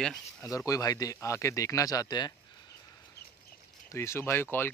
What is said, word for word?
अगर कोई भाई दे, आके देखना चाहते हैं तो यूसुफ भाई को कॉल